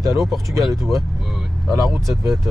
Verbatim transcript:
T'es allé au Portugal et tout, ouais? Ouais, ouais. À la route, ça devait être...